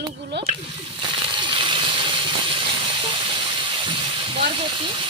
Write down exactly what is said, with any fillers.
আলুগুলো, বরবটি